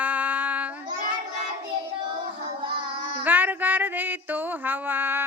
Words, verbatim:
गर गर देतो हवा, गर गर देतो हवा।